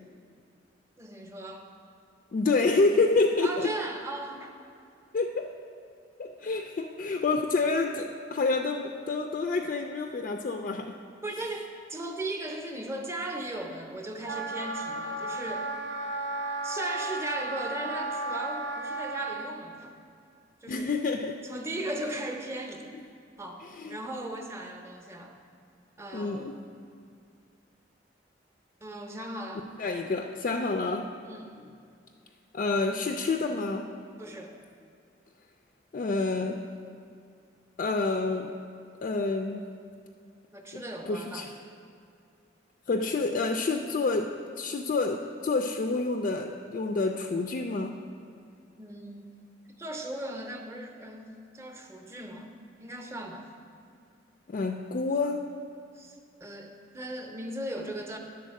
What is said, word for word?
自行车。对。哦，这样哦。我觉得好像都都都还可以，没有回答错吧？不是，但是从第一个就是你说家里有的，我就开始偏题了，就是虽然是家里会有，但是它主要不是在家里用的，就是从第一个就开始偏离。好，然后我想一个东西啊，嗯嗯，我想好了。下一个想好了。嗯，呃，是吃的吗？不是。呃呃呃，和吃的有不是吃，关吧？和吃呃是做是做做食物用的用的厨具吗？嗯，做食物用的，但不是嗯叫厨具吗？应该算吧。嗯、锅。呃，它名字有这个字儿。